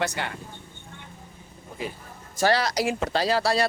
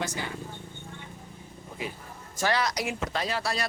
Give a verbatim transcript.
Mas Kak. Oke. Saya ingin bertanya-tanya